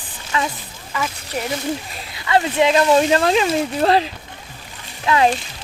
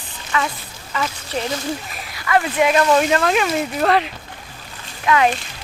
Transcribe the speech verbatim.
as as chério. Abi jaga mau na mga may duar. Ay.